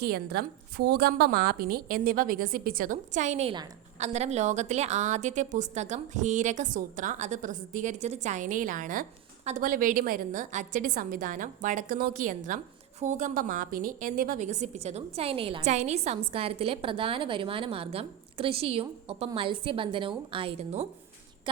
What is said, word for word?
യന്ത്രം, ഭൂകമ്പമാപിനി എന്നിവ വികസിപ്പിച്ചതും ചൈനയിലാണ്. അന്നേരം ലോകത്തിലെ ആദ്യത്തെ പുസ്തകം ഹീരക സൂത്ര, അത് പ്രസിദ്ധീകരിച്ചത് ചൈനയിലാണ്. അതുപോലെ വെടിമരുന്ന്, അച്ചടി സംവിധാനം, വടക്കുനോക്കി യന്ത്രം, ഭൂകമ്പമാപിനി എന്നിവ വികസിപ്പിച്ചതും ചൈനയിലാണ്. ചൈനീസ് സംസ്കാരത്തിലെ പ്രധാന വരുമാന മാർഗം കൃഷിയും ഒപ്പം മത്സ്യബന്ധനവും ആയിരുന്നു.